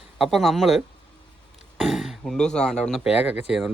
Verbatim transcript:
അപ്പോൾ നമ്മൾ ഉണ്ടൂസ് ആണ്ട് അവിടെ നിന്ന് പാക്കൊക്കെ ചെയ്യുന്നുണ്ട്.